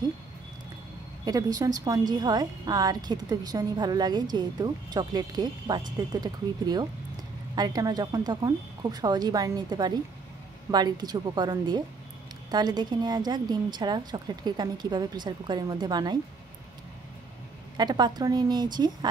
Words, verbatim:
এটা ভীষণ স্পঞ্জি হয় আর খেতে তো ভীষণই ভালো লাগে, যেহেতু চকলেট কেক বাচ্চাদের তো এটা খুবই প্রিয়। আর এটা আমরা যখন তখন খুব সহজেই বানিয়ে নিতে পারি বাড়ির কিছু উপকরণ দিয়ে। তাহলে দেখে নেওয়া যাক ডিম ছাড়া চকলেট কেক আমি কিভাবে প্রেসার কুকারের মধ্যে বানাই। একটা পাত্র নিয়ে নিয়েছি